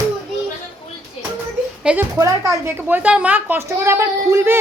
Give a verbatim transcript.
এই যে খোলার কাজ দেখে বলতে আর মা কষ্ট করে আবার খুলবে।